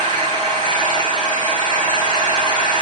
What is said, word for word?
(no speech)